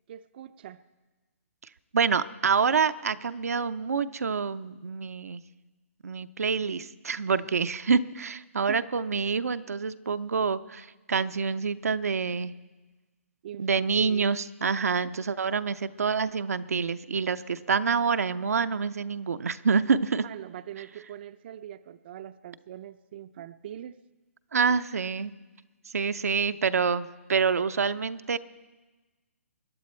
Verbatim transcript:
¿Qué escucha? Bueno, ahora ha cambiado mucho mi, mi playlist, porque ahora con mi hijo entonces pongo cancioncitas de, de Infantiles. niños, ajá, entonces ahora me sé todas las infantiles y las que están ahora de moda no me sé ninguna. Ah, no, va a tener que ponerse al día con todas las canciones infantiles. Ah, sí, sí, sí, pero, pero usualmente